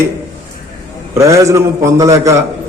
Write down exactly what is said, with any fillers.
ప్రయోజనము పొందలేక